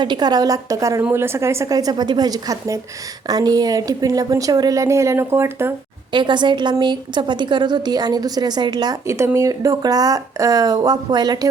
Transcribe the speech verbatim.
साठी करावं लागतं, कारण मुलं सकाळी सकाळी चपाती भाजी खात नाहीत आणि टिफिनला पण शौर्यला न्यायला नको वाटतं. एका साईडला मी चपाती करत होती आणि दुसऱ्या साईडला इथं मी ढोकळा वाफवायला ठेव